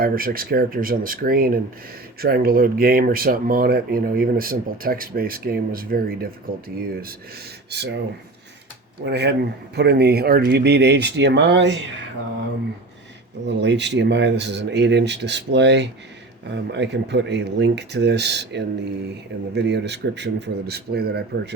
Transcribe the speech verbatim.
five or six characters on the screen and trying to load game or something on it, you know, even a simple text-based game was very difficult to use. So went ahead and put in the R G B to H D M I, um, a little H D M I. This is an eight inch display. Um, I can put a link to this in the in the video description for the display that I purchased.